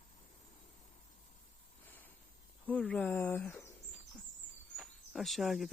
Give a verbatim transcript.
Hurra. Aşağı gidelim.